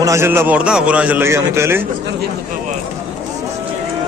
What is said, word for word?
Qur'onjillar bor-da, Qur'onjillarga ham o'taylik.